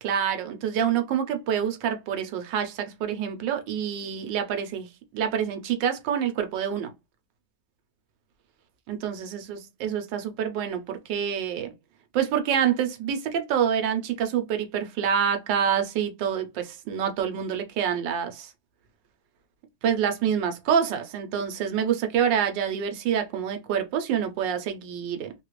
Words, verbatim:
Claro, entonces ya uno como que puede buscar por esos hashtags, por ejemplo, y le aparece, le aparecen chicas con el cuerpo de uno. Entonces eso es- eso está súper bueno porque, pues porque antes viste que todo eran chicas súper hiper flacas y todo, y pues no a todo el mundo le quedan las, pues las mismas cosas. Entonces me gusta que ahora haya diversidad como de cuerpos y uno pueda seguir.